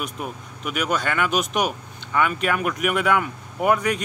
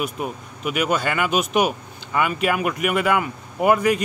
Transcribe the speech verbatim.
दोस्तों। तो देखो है ना दोस्तों आम की आम गुठलियों के दाम। और देखिए